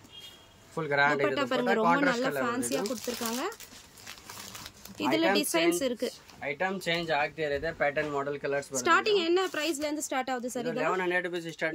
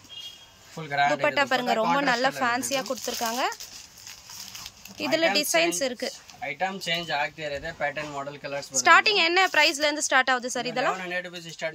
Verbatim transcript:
full grand दुपट्टा பாருங்க ரொம்ப நல்ல ஃபேன்சியா கொடுத்திருக்காங்க இதுல டிசைன்ஸ் இருக்கு ஐட்டம் சேஞ்ச் ಆಗ್ತಾ ಇರುತ್ತೆ ಪ್ಯಾಟರ್ನ್ ಮಾಡೆಲ್ ಕಲರ್ಸ್ ಸ್ಟಾರ್ಟಿಂಗ್ என்ன ಪ್ರೈಸ್ ல இருந்து ஸ்டார்ட் ஆகுது சார் இதெல்லாம் eleven hundred rupees